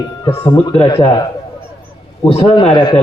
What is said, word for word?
त्या समुद्राच्या उसळणाऱ्या